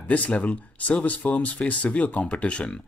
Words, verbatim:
At this level, service firms face severe competition